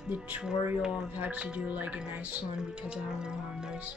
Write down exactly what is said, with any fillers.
the tutorial of how to do like an Iceland because I don't know how nice